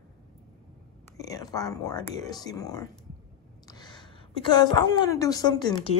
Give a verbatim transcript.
Yeah, find more ideas, see more. Because I want to do something different.